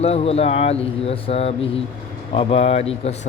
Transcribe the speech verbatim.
আলিহি ওয়া সাহবিহি ওয়া বারিক